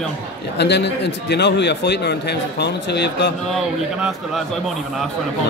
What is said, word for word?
And then, and do you know who you're fighting or in terms of opponents who you've got? No, you can ask the lads. I won't even ask for an opponent.